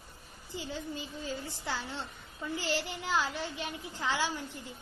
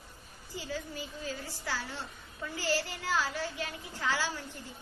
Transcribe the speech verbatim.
ఈరోజు మీకు వివరిస్తాను. పండు ఏదైనా ఆరోగ్యానికి చాలా మంచిది.